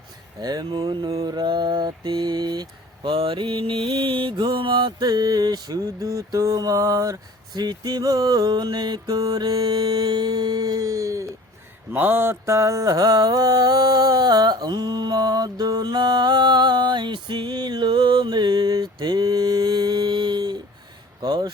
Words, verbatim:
এমন রাতে পারিনি ঘুমাতে শুধু তোমার স্মৃতি মনে করে। মাতাল হাওয়া উন্মাদনায় ছিল মেতে।